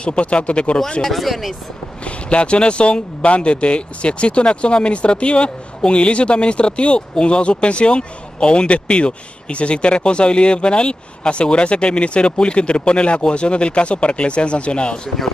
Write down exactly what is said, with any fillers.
Supuestos actos de corrupción. ¿Cuántas acciones? Las acciones son, van desde si existe una acción administrativa, un ilícito administrativo, una suspensión o un despido. Y si existe responsabilidad penal, asegurarse que el Ministerio Público interpone las acusaciones del caso para que le sean sancionados. Señor.